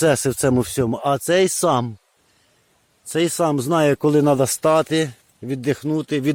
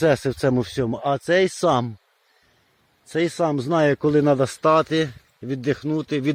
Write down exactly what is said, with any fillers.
процеси в цьому всьому. А цей сам, цей сам знає, коли треба стати, віддихнути, від